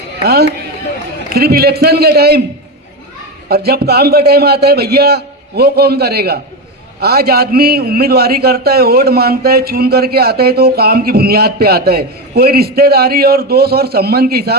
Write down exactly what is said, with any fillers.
हाँ, सिर्फ इलेक्शन के टाइम, और जब काम का टाइम आता है भैया वो कौन करेगा। आज आदमी उम्मीदवारी करता है, वोट मांगता है, चुन करके आता है तो काम की बुनियाद पे आता है। कोई रिश्तेदारी और दोस्त और संबंध के हिसाब